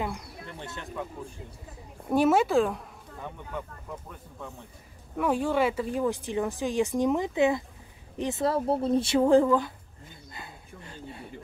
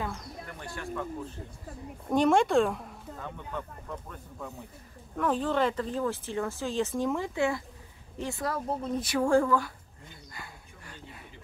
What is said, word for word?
Мы сейчас покушаем. Немытую? А мы попросим помыть. Ну, Юра, это в его стиле. Он все ест немытое. И, слава богу, ничего его